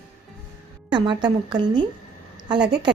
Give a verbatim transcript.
టమాటా ముక్కల్ని అలాగే